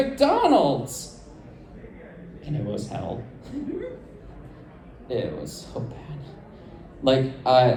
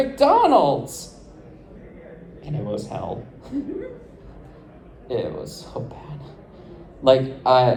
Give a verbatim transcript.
McDonald's. And it was hell. It was so bad. Like, I